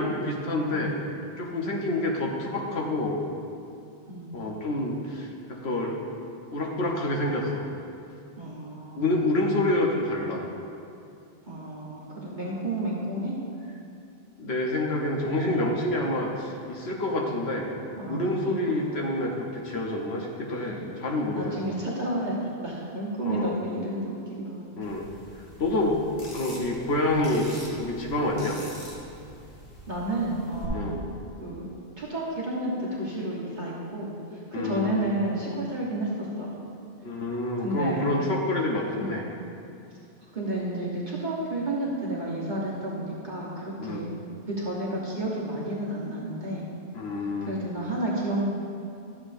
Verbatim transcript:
비슷한데 조금 생긴 게 더 투박하고 어, 좀 약간 우락부락하게 생겼어. 어. 우는, 울음소리가 좀 달라. 어, 그래도 맹꽁맹꽁해? 내 생각에는 정식 명칭이 아마 있을 것 같은데 어. 울음소리 때문에 그렇게 지어졌나 싶기도 해. 잘은 모르겠어. 나중에 찾아봐야겠다. 맹꽁이 어. 너무 이름 웃긴 거. 응. 너도 거기 고향이 거기 지방 아니야? 나는 어, 응. 그 초등학교 일 학년 때 도시로 이사했고 그 음. 전에는 시골 살긴 했었어. 음, 그럼 그런 추억거리들이 많겠네. 근데 이제 이게 초등학교 일 학년 때 내가 이사를 했다 보니까 그렇게 음. 그 전에가 기억이 많이는 안 나는데 음. 그래도 나 하나 기억